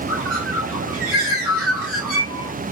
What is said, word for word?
(no speech)